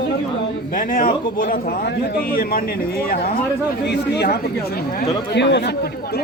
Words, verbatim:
मैंने आपको बोला था कि ये मान्य नहीं है यहाँ, इसकी यहाँ पर